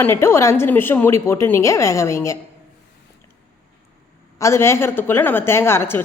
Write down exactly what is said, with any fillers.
பண்ணிட்டு ஒரு அஞ்சு நிமிஷம் மூடி போட்டு நீங்கள் வேக வைங்க. அது வேகிறதுக்குள்ளே நம்ம தேங்காய் அரைச்சி